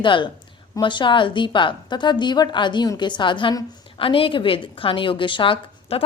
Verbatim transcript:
दल, मशाल, दीपक तथा दीवट आदि उनके साधन, अनेक वेद, खाने योग्य शाक